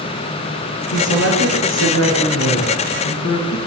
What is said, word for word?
Selected is the right way.